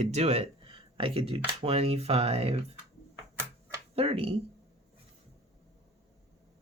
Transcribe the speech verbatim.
could do it, I could do twenty-five, thirty.